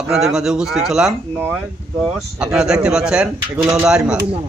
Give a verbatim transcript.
আপনাদের মাঝে উপস্থিত হলাম। আপনারা দেখতে পাচ্ছেন এগুলো হলো আর মাছ।